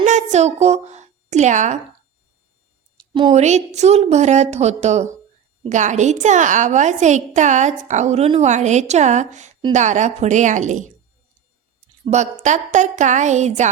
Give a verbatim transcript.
ना चौकातल्या मोरीत चूल भरत होतं. गाडीचा आवाज ऐकताच आवरून वाड्याच्या दारापुढे आले. बघतात तर काय,